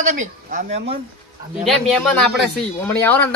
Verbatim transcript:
તમે આ મહેમાન ઈડે મહેમાન આપણે સી ઓમણી આવો ને